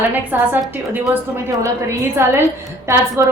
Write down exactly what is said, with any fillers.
कारण एक सहा सात दिवस तुम्ही ठेवलं तरीही चालेल. त्याचबरोबर